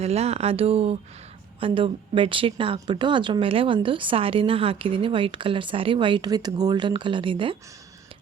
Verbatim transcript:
ಅಲ್ಲ ಅದು ಒಂದು ಬೆಡ್ಶೀಟ್ನ ಹಾಕ್ಬಿಟ್ಟು ಅದ್ರ ಮೇಲೆ ಒಂದು ಸ್ಯಾರಿನ ಹಾಕಿದ್ದೀನಿ. White colour sari, white with golden colour ಇದೆ.